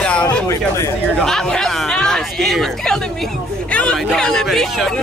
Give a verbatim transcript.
Yeah, I was killing your dog. I kept not. It was killing me. It was killing me.